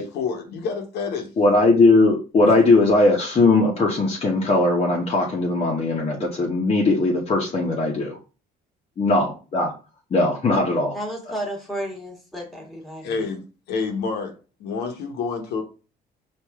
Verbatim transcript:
cord. You got a fetish. What I do, what I do is I assume a person's skin color when I'm talking to them on the internet. That's immediately the first thing that I do. No, not, no, not at all. That was called a Freudian slip, everybody. Hey, hey, Mark. Once you go into